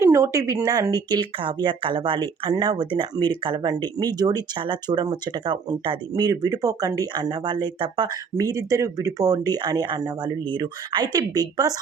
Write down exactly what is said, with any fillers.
చక్కటి నోటి విన్న నిఖిల్ కావ్య కలవాలి. అన్న వదిన మీరు కలవండి, మీ జోడి చాలా చూడముచ్చటగా ఉంటుంది, మీరు విడిపోకండి అన్నవాళ్ళే తప్ప మీరిద్దరూ విడిపోండి అని అన్నవాళ్ళు లేరు. అయితే బిగ్ బాస్